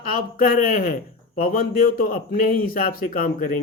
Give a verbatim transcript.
आप कह रहे हैं, पवन देव तो अपने ही हिसाब से काम करेंगे।